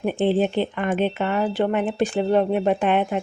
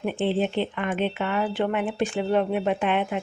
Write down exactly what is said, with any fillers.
अपने एरिया के आगे का जो मैंने पिछले व्लॉग में बताया था